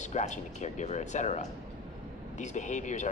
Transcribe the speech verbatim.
scratching the caregiver, et cetera. These behaviors are